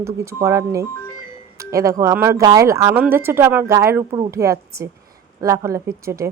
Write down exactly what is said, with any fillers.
কিন্তু কিছু করার নেই। এ দেখো আমার গায়ে আনন্দের চোটে আমার গায়ের উপর উঠে যাচ্ছে লাফালাফির চোটে।